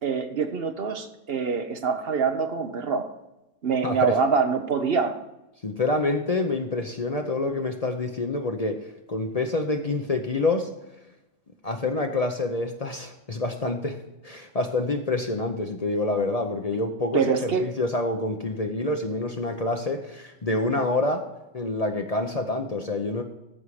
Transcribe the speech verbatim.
eh, diez minutos eh, estaba jadeando como un perro. Me, ah, me ahogaba, no podía. Sinceramente me impresiona todo lo que me estás diciendo, porque con pesas de quince kilos, hacer una clase de estas es bastante, bastante impresionante, si te digo la verdad, porque yo pocos Pero ejercicios es que... hago con quince kilos y menos una clase de una hora en la que cansa tanto. O sea, yo no...